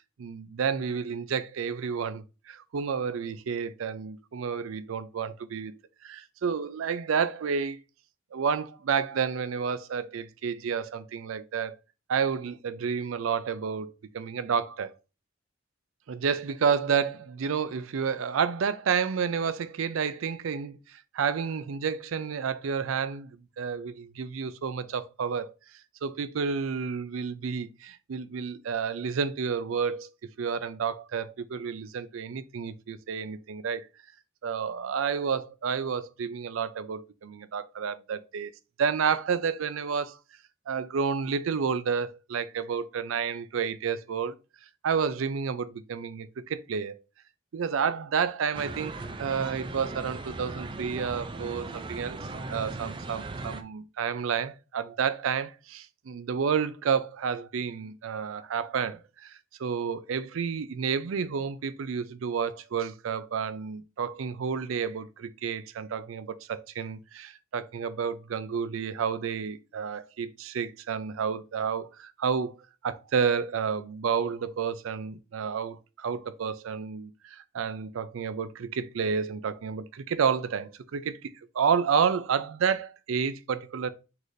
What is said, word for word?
Mm, then we will inject everyone, whomever we hate and whomever we don't want to be with. So like that way, once back then when I was at L K G or something like that, I would uh, dream a lot about becoming a doctor. Just because that, you know, if you at that time when I was a kid, I think in, having injection at your hand uh, will give you so much of power. So people will be will will uh, listen to your words. If you are a doctor, people will listen to anything if you say anything, right? So i was i was dreaming a lot about becoming a doctor at that days. Then after that, when I was uh, grown little older, like about uh, nine to eight years old, I was dreaming about becoming a cricket player, because at that time I think uh, it was around two thousand three or four, something else, uh, some some some timeline. At that time, mm, the World Cup has been uh, happened. So every in every home, people used to watch World Cup and talking whole day about crickets and talking about Sachin, talking about Ganguly, how they uh, hit six, and how how how Akhtar uh, bowled the person uh, out out a person, and talking about cricket players and talking about cricket all the time. So cricket ki- all all at that age, particular